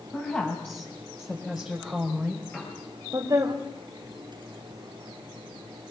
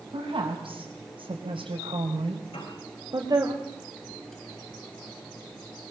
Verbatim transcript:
Perhaps, said Hester calmly, but there